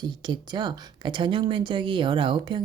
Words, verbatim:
있겠죠. 그러니까 전용 면적이 열아홉 평